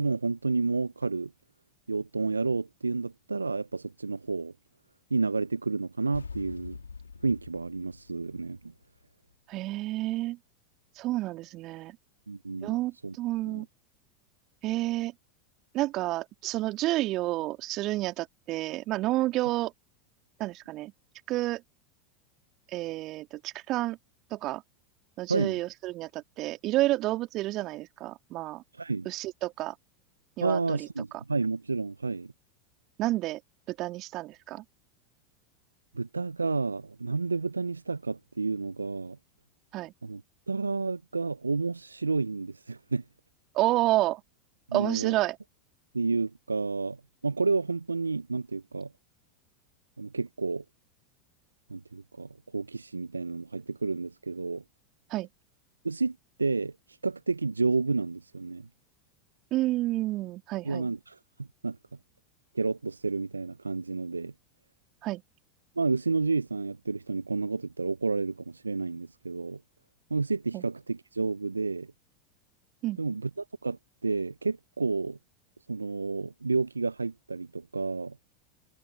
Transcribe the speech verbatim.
もう本当に儲かる養豚をやろうっていうんだったらやっぱそっちの方に流れてくるのかなっていう雰囲気はありますよね。へえ、そうなんですね。うん、養豚、えー、なんかその獣医をするにあたって、まあ、農業なんですかね、畜、えーと、畜産とかの獣医をするにあたって、はい、いろいろ動物いるじゃないですか。まあ、はい、牛とか鶏とか。はい、もちろん、はい。なんで豚にしたんですか？豚が、なんで豚にしたかっていうのが、はい。あの豚が面白いんですよね。おー、面白い。っていうか、まあ、これは本当に、なんていうか、あの結構、なんていうか、好奇心みたいなのも入ってくるんですけど、はい。牛って比較的丈夫なんですよね。うーん、はいはい。なんか、なんか、ケロッとしてるみたいな感じので、はい。まあ、牛の獣医さんやってる人にこんなこと言ったら怒られるかもしれないんですけど、まあ、牛って比較的丈夫で、うん、でも豚とかって結構その病気が入ったりとか、